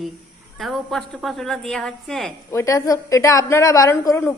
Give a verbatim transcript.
তাও কষ্ট কষ্ট দেওয়া হচ্ছে। ওইটা তো এটা আপনারা বারণ করুন।